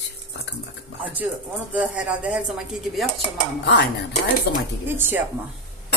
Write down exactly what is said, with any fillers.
Bakın bakın bakın. Acı, onu da herhalde her zamanki gibi yapacağım ama. Aynen, her zamanki gibi. Hiç yapma.